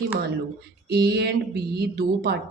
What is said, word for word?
कि मान लो A and B दो पार्ट